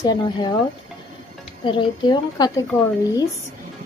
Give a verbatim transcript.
General Health. Pero ito yung categories